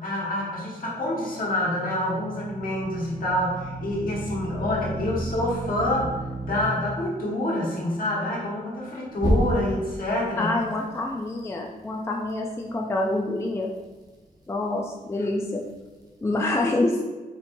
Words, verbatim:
A a a gente tá condicionado, né, a alguns alimentos e tal, e e assim, olha, eu sou fã da da gordura, assim, sabe, ai, como muita fritura e etcétera. Ai, uma carninha, uma carninha assim com aquela gordurinha, nossa, delícia. Mas